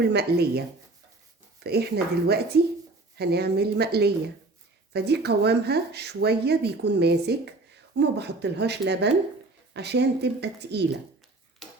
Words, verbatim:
المقلية. فاحنا دلوقتي هنعمل مقلية، فدي قوامها شوية بيكون ماسك، وما بحط لهاش لبن عشان تبقى تقيلة.